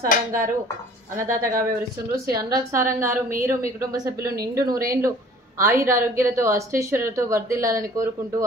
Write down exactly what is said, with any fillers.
సారంగ్ గారు అన్నదాతగా వివరిస్తున్నారు. శ్రీ అనురాగ్ సారంగ్ గారు మీరు మీ కుటుంబ సభ్యులు నిండు నూరేండ్లు ఆయుర ఆరోగ్యాలతో అష్టైశ్వర్యాలతో వర్ధిల్లాలని కోరుకుంటూ